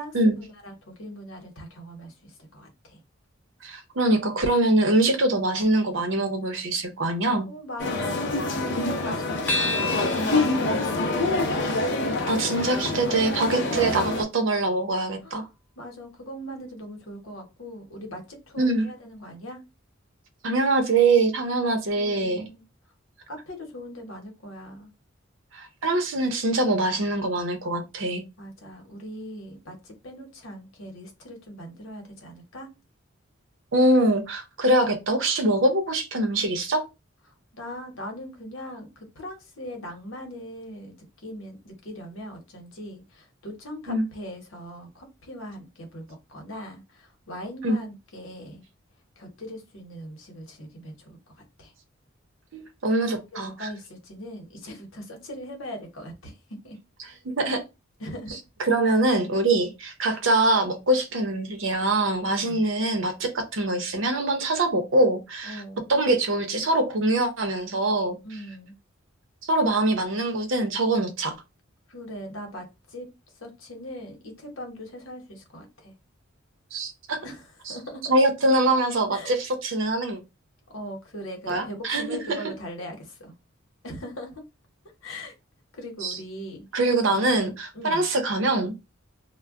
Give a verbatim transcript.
프랑스 음. 문화랑 독일 문화를 다 경험할 수 있을 것 같아. 그러니까 그러면은 음식도 더 맛있는 거 많이 먹어볼 수 있을 거 아니야? 어, 맞아. 아 진짜 기대돼. 바게트에다가 버터 발라 먹어야겠다. 맞아. 그것만 해도 너무 좋을 것 같고, 우리 맛집 투어도 음, 해야 되는 거 아니야? 당연하지, 당연하지. 음, 카페도 좋은 데 많을 거야. 프랑스는 진짜 뭐 맛있는 거 많을 것 같아. 맞아. 우리 맛집 빼놓지 않게 리스트를 좀 만들어야 되지 않을까? 어, 그래야겠다. 혹시 먹어보고 싶은 음식 있어? 나, 나는 그냥 그 프랑스의 낭만을 느끼면, 느끼려면 어쩐지 노천 응, 카페에서 커피와 함께 물 먹거나 와인과 응. 함께 곁들일 수 있는 음식을 즐기면 좋을 것 같아. 너무 그런 게 좋다. 뭐가 있을지는 이제부터 서치를 해봐야 될 것 같아. 그러면은 우리 각자 먹고 싶은 음식이랑 음, 맛있는 맛집 같은 거 있으면 한번 찾아보고 어, 어떤 게 좋을지 서로 공유하면서 음. 서로 마음이 맞는 곳은 적어 놓자. 그래, 나 맛집 서치는 이틀 밤도 새서 할 수 있을 것 같아. 다이어트는 하면서 맛집 서치는 하는 어, 그래, 그래. 거야? 배고프면 그걸로 달래야겠어. 그리고 우리, 그리고 나는 음, 프랑스 가면